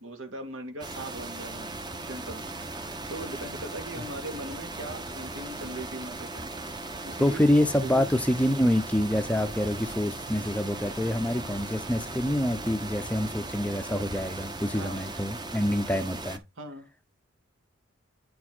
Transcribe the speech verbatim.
हो सकता है मन का हाँ बन जाए। तो डिपेंड करता है कि हमारे मन में क्या थिंकिंग चल रही थी वहाँ पे। तो फिर ये सब बात उसी की नहीं हुई कि जैसे आप कह रहे हो कि फोर्स में से सब होता है, तो ये हमारी कॉन्शियसनेस पे नहीं हुआ कि जैसे हम सोचेंगे वैसा हो जाएगा उसी समय, तो एंडिंग टाइम होता है। हाँ